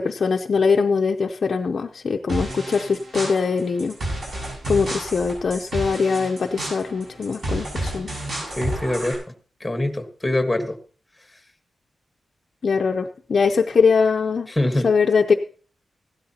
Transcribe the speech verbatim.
persona si no la viéramos desde afuera nomás, sí, como escuchar su historia de niño, cómo creció y todo eso haría empatizar mucho más con las personas. Sí, estoy de acuerdo. Qué bonito, estoy de acuerdo. Ya, Roro. Ya eso quería saber de ti.